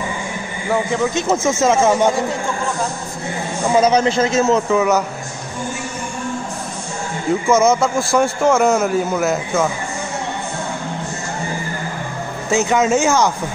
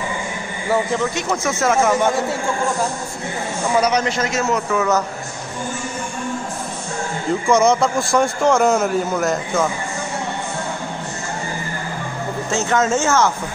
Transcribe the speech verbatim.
Não, quebrou. O que aconteceu, será, com a máquina? Tentou colocar, não conseguiu também. Não, mas ela vai mexendo aquele motor lá. E o Corolla tá com o som estourando ali, moleque, ó. Tem carne aí, Rafa?